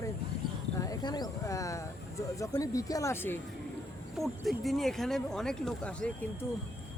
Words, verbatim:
এখানে যখনই বিকেল আসে প্রত্যেক দিনই এখানে অনেক লোক আসে, কিন্তু